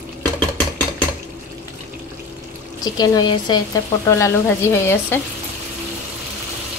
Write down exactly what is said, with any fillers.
Chicken হৈ আছে, এটা পটল আলু ভাজি হৈ আছে।